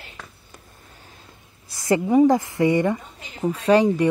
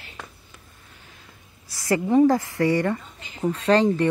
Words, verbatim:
Segunda-feira, com fé em Deus.